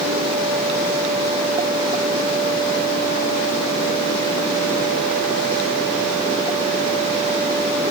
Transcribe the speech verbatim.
(no speech)